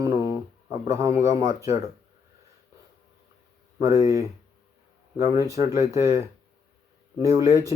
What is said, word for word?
అబ్రహాముగా మార్చాడు. మరి గమనించినట్లయితే నీవు లేచి